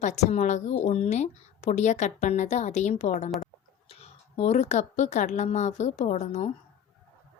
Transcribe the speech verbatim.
பச்சை மிளகு ஒன்று பொடியாக கட் பண்ணது அதையும் போடணும். ஒரு கப்பு கடலை மாவு போடணும்.